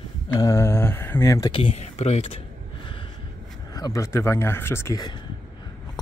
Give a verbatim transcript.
Miałem taki projekt oblatywania wszystkich